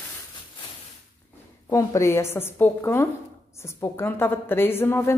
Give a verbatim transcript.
Comprei essas pocã, essas pocã tava três reais e noventa